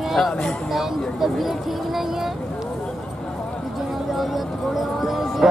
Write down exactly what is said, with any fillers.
तबीयत ठीक नहीं है।